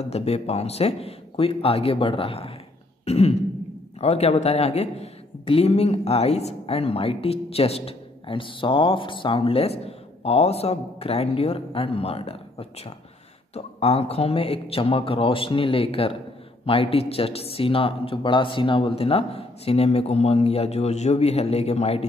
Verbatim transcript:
दबे पाँव से कोई आगे बढ़ रहा है। और क्या बता रहे हैं आगे, gleaming eyes and mighty chest and soft soundless pause of grandeur and murder. अच्छा, तो आँखों में एक चमक, रोशनी लेकर, माइटी चेस्ट, सीना, जो बड़ा सीना बोलते ना, सीने में एक उमंग या जो जो भी है लेके माइटी